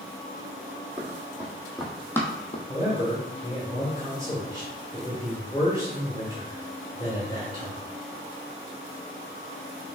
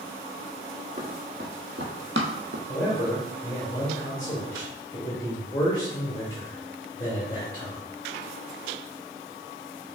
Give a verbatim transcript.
However, we had one consolation. It would be worse in winter than at that time.